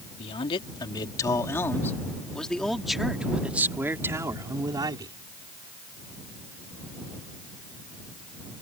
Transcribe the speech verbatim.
Beyond it, amid tall elms, was the old church with its square tower hung with ivy.